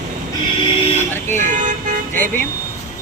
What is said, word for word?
అందరికీ జై భీమ్.